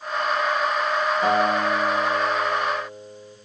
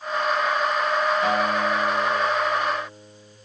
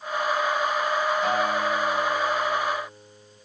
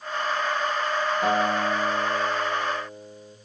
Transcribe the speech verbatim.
(no speech)